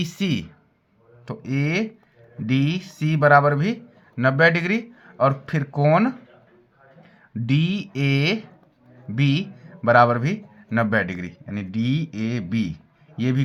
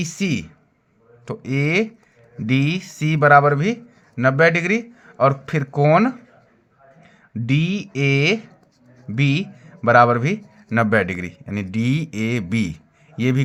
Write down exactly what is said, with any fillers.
सी, तो A D C बराबर भी नब्बे डिग्री, और फिर कोण डी ए बी बराबर भी नब्बे डिग्री, यानी डी ए बी ये भी